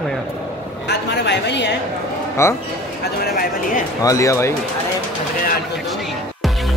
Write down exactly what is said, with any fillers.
आज तुम्हारा भाई वाली है? हाँ आज तुम्हारा भाई वाली है? हाँ लिया भाई। अरे